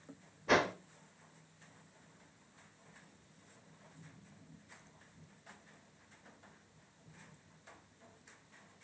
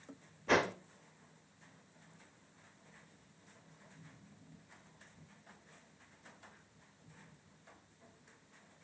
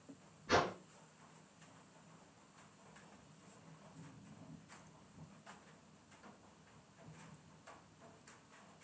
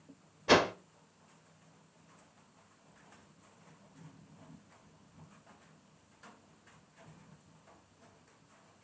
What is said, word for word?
(no speech)